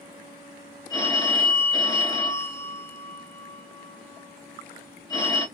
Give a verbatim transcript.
(no speech)